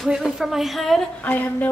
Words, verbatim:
completely from my head. I have no